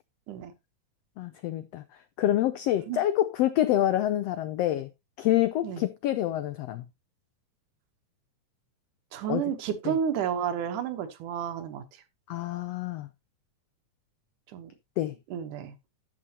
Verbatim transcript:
네. 아 재밌다. 그러면 혹시 짧고 굵게 대화를 하는 사람 대 길고 네. 깊게 대화하는 사람. 어디? 저는 네. 깊은 대화를 하는 걸 좋아하는 것 같아요. 아, 좀, 네. 음, 네.